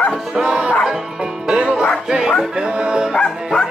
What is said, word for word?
Little change coming.